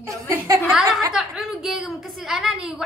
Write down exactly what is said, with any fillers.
أنا حتى عنو جيجم كسر أنا ني